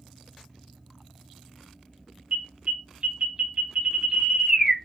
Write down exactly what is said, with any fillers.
(no speech)